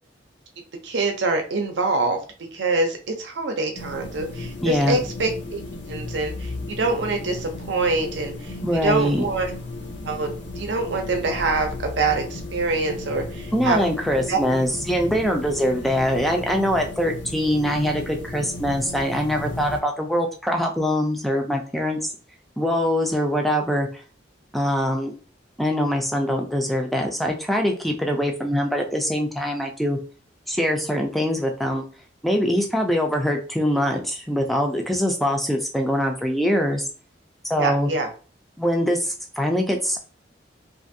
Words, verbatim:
keep the kids are involved because it's holiday time, so there's Yeah. expectations, and you don't wanna disappoint, and you don't Right. want uh, you don't want them to have a bad experience or Not have on bad Christmas, and they don't deserve that. I I know at thirteen, I had a good Christmas. I I never thought about the world's problems or my parents' woes or whatever. Um, I know my son don't deserve that, so I try to keep it away from him, but at the same time, I do share certain things with him. Maybe he's probably overheard too much with all the 'cause this lawsuit's been going on for years. Yeah, So, yeah. when this finally gets